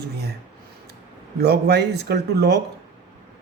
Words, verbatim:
हुई हैं। Log Y is equal to log